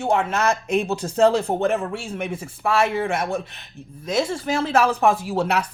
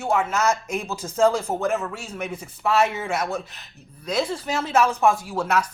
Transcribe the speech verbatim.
you are not able to sell it for whatever reason, maybe it's expired or I would, this is Family Dollar's policy. You will not